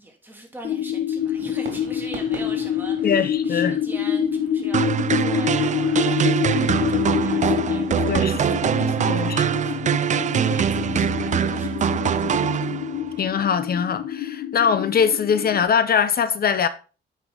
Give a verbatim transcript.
也就是锻炼身体嘛，因为平时也没有什么时间，平时要工作挺好挺好。那我们这次就先聊到这儿，下次再聊。